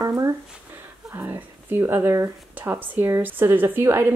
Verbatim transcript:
armor. Uh, a few other tops here. So there's a few items